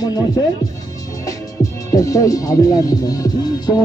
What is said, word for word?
No sé, te estoy hablando. Como